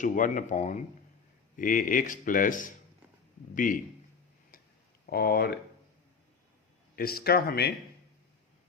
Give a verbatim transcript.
to one upon A x plus B, और इसका हमें